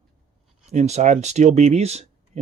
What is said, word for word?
inside steel B Bs.